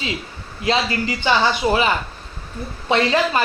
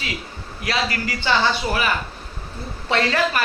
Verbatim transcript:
या दिंडीचा हा सोहळा पहिल्याच